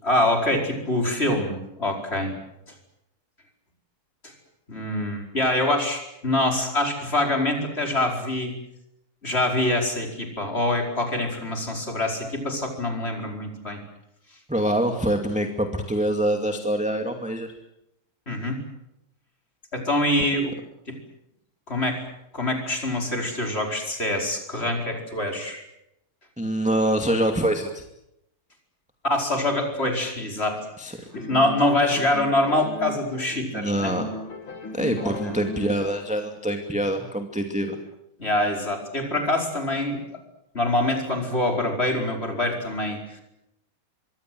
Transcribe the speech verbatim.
Ah, ok, tipo filme. Ok. Hum, yeah, eu acho, nossa, acho que vagamente até já vi, já vi essa equipa, ou é qualquer informação sobre essa equipa, só que não me lembro muito bem. Provável, foi a primeira equipa portuguesa da história a ir ao Major. Uhum. Então, e tipo, como é, que- como é que costumam ser os teus jogos de C S? Que rank é que tu és? Não, só jogo Faceit. Ah, só joga depois, exato. Sim. Tipo, não, não vais jogar o normal por causa dos cheaters, né? Não. É porque não Ok. tem piada, já não tem piada competitiva. Yeah, exato. Eu, por acaso, também, normalmente, quando vou ao barbeiro, o meu barbeiro também